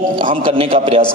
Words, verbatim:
हम करने का प्रयास